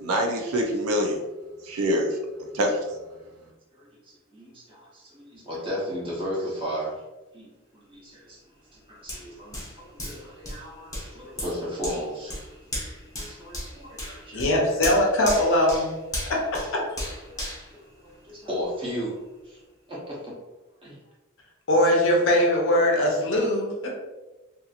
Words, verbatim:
ninety-six million shares of Tesla. Well, definitely diversify. First and foremost. Yep, sell a couple of them. Or a few. Or is your favorite word a slew?